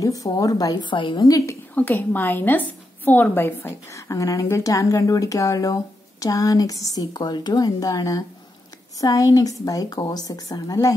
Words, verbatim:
Four by ഫൈവും കിട്ടി. Okay, minus four by five. അങ്ങനെയാണെങ്കിൽ tan കണ്ടുപിടിക്കാമല്ലോ. Tan X is equal to എന്താണ്? Sign X by cos X ആണല്ലേ.